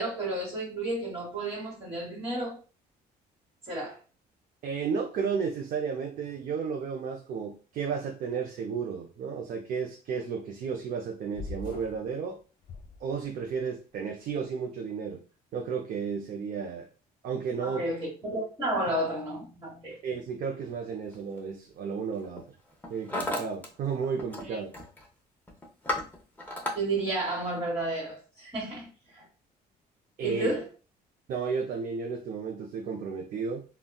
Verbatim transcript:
pero eso incluye que no podemos tener dinero. ¿Será? Eh, no creo necesariamente, yo lo veo más como qué vas a tener seguro, ¿no? O sea, qué es, qué es lo que sí o sí vas a tener, si amor verdadero o si prefieres tener sí o sí mucho dinero. No creo que sería, aunque no... Ok, ok. Una o la otra, ¿no? Okay. Eh, sí, creo que es más en eso, ¿no? Es o la una o la otra. Muy complicado, muy complicado. Yo diría amor verdadero. ¿Y tú? Eh, no, yo también, yo en este momento estoy comprometido.